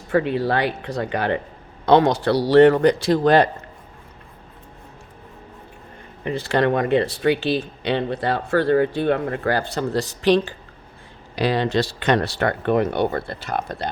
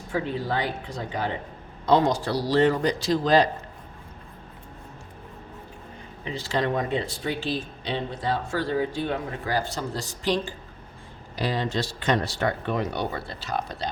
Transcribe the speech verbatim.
pretty light because I got it almost a little bit too wet. I just kind of want to get it streaky, and without further ado, I'm going to grab some of this pink and just kind of start going over the top of that.